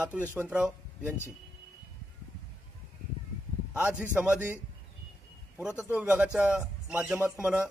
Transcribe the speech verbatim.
नातू यशवंतराव यांची आज ही समाधी पुरातत्व विभागाच्या माध्यमातून मला